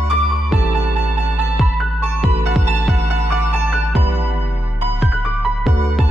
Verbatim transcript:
(no speech)